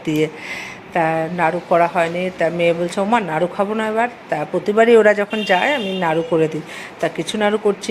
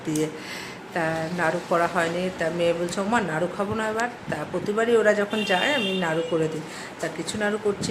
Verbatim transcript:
দিয়ে তা নাড়ু করা হয়নি। তা মেয়ে বলছে ওমা নাড়ু খাবো না এবার। তা প্রতিবারই ওরা যখন যায় আমি নাড়ু করে দিই। তা কিছু নাড়ু করছি,